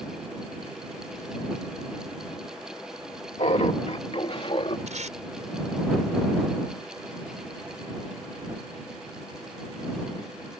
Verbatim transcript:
I don't need no parts.